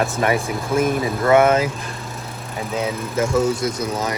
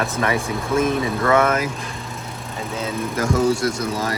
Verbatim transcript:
That's nice and clean and dry. And then the hoses and lines